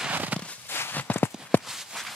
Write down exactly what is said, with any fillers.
(no speech)